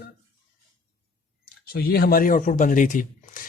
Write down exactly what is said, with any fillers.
सो so, ये हमारी output बन रही थी।